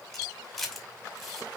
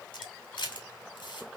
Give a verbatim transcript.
(no speech)